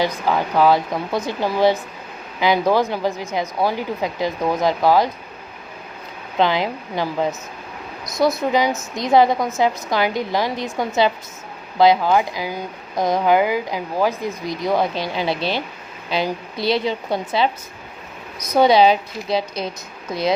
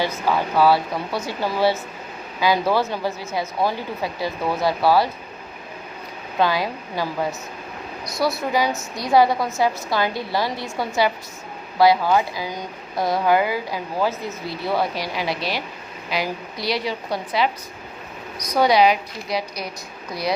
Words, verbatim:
are called composite numbers, and those numbers which has only two factors, those are called prime numbers. So students, these are the concepts. Kindly learn these concepts by heart and uh, heard and watch this video again and again and clear your concepts so that you get it clear.